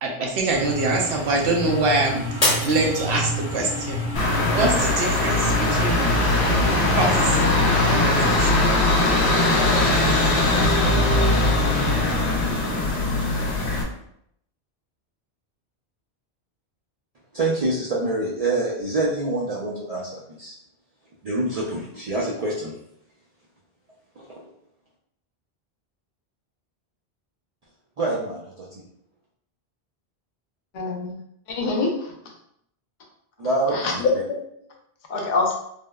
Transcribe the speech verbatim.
I, I think I know the answer, but I don't know why I'm led to ask the question. What's the difference between prophecy and prophecy? Thank you, Sister Mary. Uh, is there anyone that wants to answer, please? The room is open. She has a question. Go ahead, man. Um, can you hear me? No. Okay, awesome.